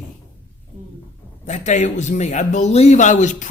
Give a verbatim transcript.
That day it was me. I believe I was